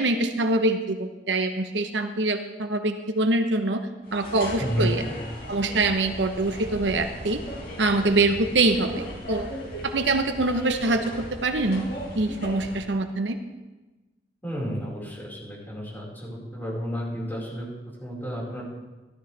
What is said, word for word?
আমি একটা স্বাভাবিক জীবন চাই এবং সেই শান্তির এবং স্বাভাবিক জীবনের জন্য আমাকে অবশ্যই সমস্যায় আমি পর্যবসিত হয়ে আছি। আমাকে বের হতেই হবে। তো আপনি কি আমাকে কোনভাবে সাহায্য করতে পারেন এই সমস্যা সমাধানে? হুম, অবশ্যই আসলে কেন সাহায্য করতে পারব না। কিন্তু আসলে প্রথমত আপনার